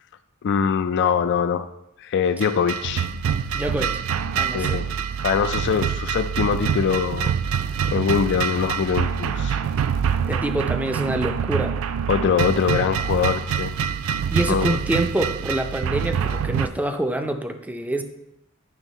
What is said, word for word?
Mm, no, no, no. Eh, Djokovic. Djokovic. Ah, no sé. Eh, ganó su, su séptimo título en Wimbledon en dos mil veintidós. Este tipo también es una locura. Otro, otro gran jugador, sí. Y eso fue un tiempo por la pandemia como que no estaba jugando porque es